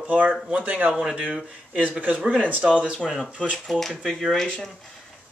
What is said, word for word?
apart. One thing I want to do is, because we're going to install this one in a push-pull configuration,